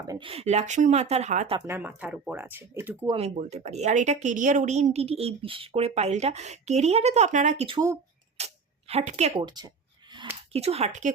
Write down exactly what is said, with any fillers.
পাবেন। লক্ষ্মী মাতার হাত আপনার মাথার উপর আছে, এটুকু আমি বলতে পারি। আর এটা কেরিয়ার ওরিয়েন্টেডই, এই বিশেষ করে পাইলটা কেরিয়ারে তো আপনারা কিছু হাটকে করছে, কিছু হাটকে